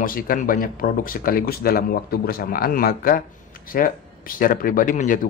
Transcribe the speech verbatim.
promosikan banyak produk sekaligus dalam waktu bersamaan, maka saya secara pribadi menjatuhkan